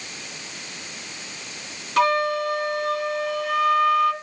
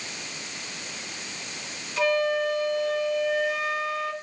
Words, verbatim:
(no speech)